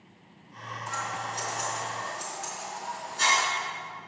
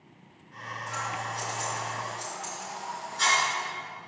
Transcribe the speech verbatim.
(no speech)